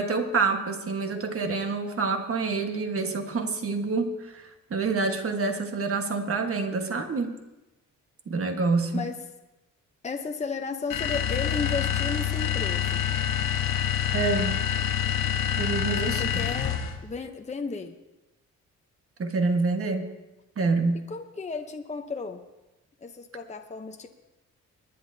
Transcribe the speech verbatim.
até o papo, assim, mas eu tô querendo falar com ele, ver se eu consigo, na verdade, fazer essa aceleração pra venda, sabe? Do negócio. Mas essa aceleração seria ele investir na sua empresa. É. Ele Você quer vender. Tô querendo vender? Quero. E como que ele te encontrou? Essas plataformas de